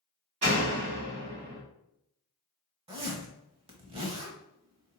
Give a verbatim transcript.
(no speech)